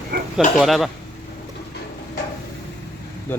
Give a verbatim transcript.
เคลื่อนตัวได้ปะ